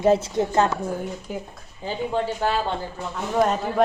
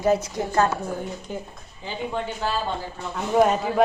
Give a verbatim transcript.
जायछि cake काट्नु यो cake happy birthday बा भनेर हाम्रो ह्यापी